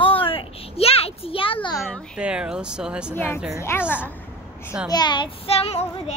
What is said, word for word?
Or, yeah, it's yellow. And there also has another. Yeah, it's yellow. Some. Yeah, it's some over there.